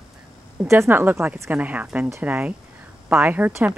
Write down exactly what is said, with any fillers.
It does not look like it's going to happen today. By her temp